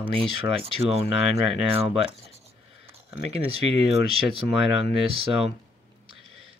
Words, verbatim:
on these for like two oh nine right now, but I'm making this video to shed some light on this. So